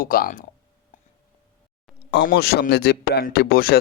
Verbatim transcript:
লুকানো। আমার সামনে যে প্রাণীটি বসে